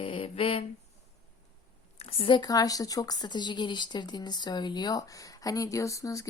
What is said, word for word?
Ee, ve size karşı da çok strateji geliştirdiğini söylüyor. Hani diyorsunuz ki